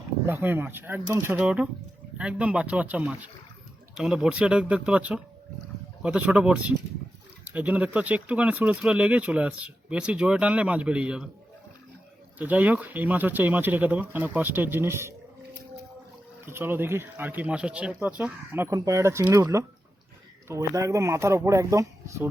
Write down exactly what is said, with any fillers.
দেখো এই মাছ একদম ছোটো ছোটো, একদম বাচ্চা বাচ্চা মাছ। আমাদের বড়শি এটা দেখতে পাচ্ছ কত ছোটো বড়শি, এর জন্য দেখতে পাচ্ছি একটুখানি সুড়ে সুড়ে লেগে চলে আসছে। বেশি জোরে টানলে মাছ বেরিয়ে যাবে। তো যাই হোক, এই মাছ হচ্ছে এই মাছই রেখে দেবো, কেন কষ্টের জিনিস। তো চলো দেখি আর কি মাছ হচ্ছে। দেখতে পাচ্ছ অনেকক্ষণ পরে একটা চিংড়ি উঠলো। তো ওইটা একদম মাথার ওপরে একদম